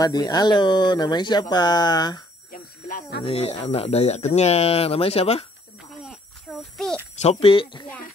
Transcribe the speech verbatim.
Padi, halo, namanya siapa? Ini anak Dayak Kenya. Namanya siapa? Sopi. Sopi.